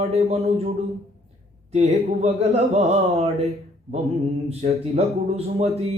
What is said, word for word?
వాడే మనుజుడు తేకువగలవాడే వంశతిలకుడు సుమతి